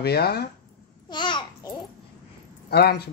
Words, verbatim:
Vea. Aran